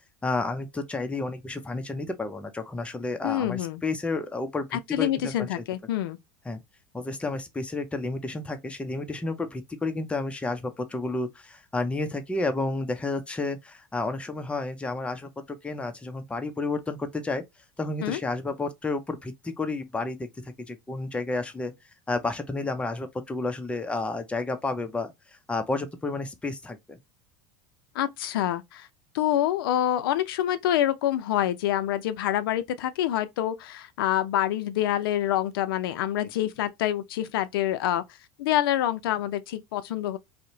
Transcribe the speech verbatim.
আ আমি তো চাইলেই অনেক বেশি ফার্নিচার নিতে পারব না। যখন আসলে আ হুম, আমার হুম। স্পেস এর আ উপর ভিত্তি একটা করে কিন্তু আমি লিমিটেশন ফার্নিচার থাকে। নিতে পারি। হুম। হ্যাঁ, obviously আমার স্পেস এর একটা লিমিটেশন থাকে। সেই লিমিটেশন এর উপর ভিত্তি করে কিন্তু আমি সেই আসবাবপত্রগুলো আ নিয়ে থাকি এবং দেখা যাচ্ছে আ অনেক সময় হয় যে আমার আসবাবপত্র কেনা আছে যখন বাড়ি পরিবর্তন করতে যাই, তখন কিন্তু হুম। সেই আসবাবপত্রের উপর ভিত্তি করেই বাড়ি দেখতে থাকি যে কোন জায়গায় আসলে আ বাসাটা নিলে আমার আসবাবপত্রগুলো আসলে আ জায়গা পাবে বা আ পর্যাপ্ত পরিমাণে স্পেস থাকবে। আচ্ছা। তো অ অনেক সময় তো এরকম হয় যে আমরা যে ভাড়া বাড়িতে থাকি হয়তো আ বাড়ির দেয়ালের রংটা মানে আমরা যেই ফ্ল্যাটটায় উঠছি ফ্ল্যাটের আ দেয়ালের রংটা আমাদের ঠিক পছন্দ হ